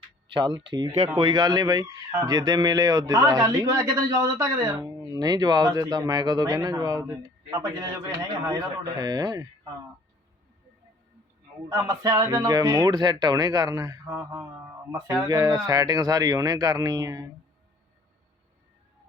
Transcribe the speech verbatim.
ਚੱਲ ਠੀਕ ਹੈ, ਕੋਈ ਗੱਲ ਨਹੀਂ ਬਾਈ, ਜਿੱਦੇ ਮਿਲੇ ਉਹਦੇ ਹਾਂ ਗੱਲ ਨਹੀਂ। ਕੋਈ ਅੱਗੇ ਤੈਨੂੰ ਜਵਾਬ ਦਿੱਤਾ ਕਦੇ ਯਾਰ? ਨਹੀਂ ਜਵਾਬ ਦਿੱਤਾ ਮੈਂ, ਕਦੋਂ ਕਹਿੰਦਾ ਜਵਾਬ ਦਿੱਤਾ? ਆਪਾਂ ਜਿੰਨੇ ਜੋਗੇ ਹੈਗੇ ਹਾਇਰਾ ਤੁਹਾਡੇ ਹੈ। ਹਾਂ ਆ ਮੱਸਿਆ ਵਾਲੇ ਦਿਨ ਉੱਥੇ ਮੂਡ ਸੈੱਟ ਉਹਨੇ ਕਰਨਾ। ਹਾਂ ਹਾਂ ਮੱਸਿਆ ਵਾਲੇ ਦਿਨ ਸੈਟਿੰਗ ਸਾਰੀ ਉਹਨੇ ਕਰਨੀ ਹੈ।